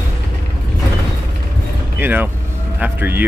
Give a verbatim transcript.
You know, after years.